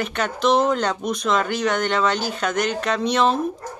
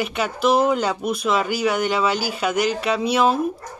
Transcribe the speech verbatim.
rescató, la puso arriba de la valija del camión